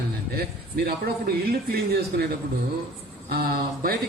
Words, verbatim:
అంటే మీరు అప్పుడప్పుడు ఇల్లు క్లీన్ చేసుకునేటప్పుడు బయట